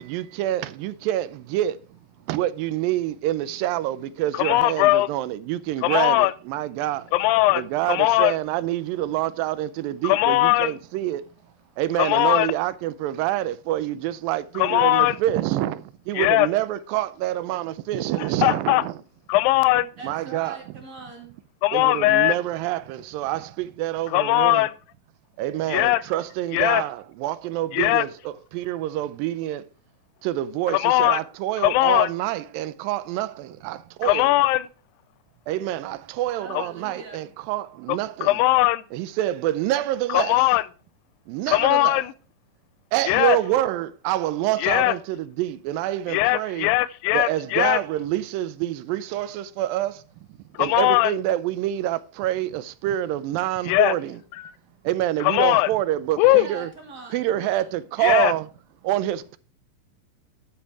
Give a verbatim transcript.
you can't you can't get what you need in the shallow because Come your on, hand bro. is on it. You can Come grab on. it. My God. Come on. But God Come is on. saying, I need you to launch out into the deep where you can't see it. Amen. Come and on. only I can provide it for you, just like Peter and the fish. He would yes. have never caught that amount of fish in the shallow. Come on. That's My right. God. Come on. Come it on, man. Never happened. So I speak that over. Come on. Amen. Yes. Trusting yes. God, walking obedience. Yes. Peter was obedient to the voice. Come he on. said, I toiled all night and caught nothing. I toiled. Come on. Amen. I toiled Come all night and caught nothing. Come on. And he said, but nevertheless. Come on. Nevertheless, Come on. At yes. your word, I will launch yes. out into the deep. And I even yes. pray yes. Yes. that as yes. God releases these resources for us, Come and on. everything that we need, I pray a spirit of non-hoarding. Yes. Amen. And Come we don't on. hoard it, but Woo. Peter, Peter had to call yes. on his